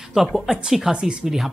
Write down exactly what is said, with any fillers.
तो आपको अच्छी खासी स्पीड यहाँ